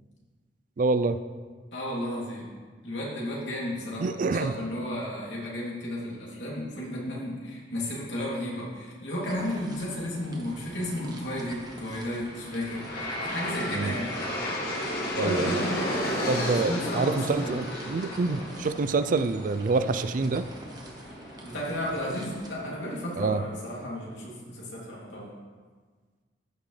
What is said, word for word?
لا والله. اه والله العظيم. الواد الواد جامد بصراحة، ما كنتش أعرف إن هو هيبقى جامد كده في الأفلام، وفيلم باتمان مثله بطريقة رهيبة. اللي هو كان عامل مسلسل اسمه، مش فاكر اسمه، تويلايت تويلايت مش فاكر، حاجة زي كده يعني. طب عارف مسلسل، شفت مسلسل اللي هو الحشاشين ده؟ بتاع كريم عبد العزيز؟ لا أنا بقالي فترة اه. بصراحة مش بشوف مسلسلات في رمضان.